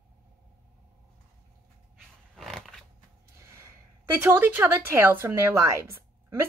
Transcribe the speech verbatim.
They told each other tales from their lives.